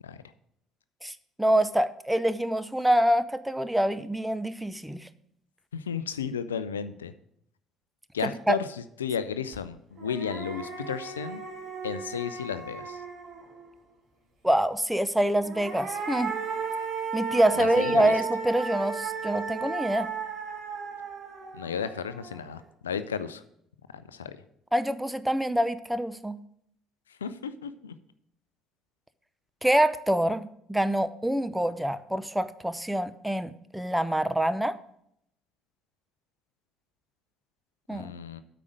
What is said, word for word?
Aire. No, está, elegimos una categoría bi- bien difícil. Sí, totalmente. ¿Qué ¿Qué actor tal? sustituye a Grayson William Lewis Peterson en Seis y Las Vegas? Wow, sí, es ahí Las Vegas. Hmm. Mi tía se veía Sencillo. eso, pero yo no, s- yo no tengo ni idea. No, yo de actores no sé nada. David Caruso. Ah, no sabía. Ay, yo puse también David Caruso. ¿Qué actor ganó un Goya por su actuación en La Marrana? Hmm. Mm,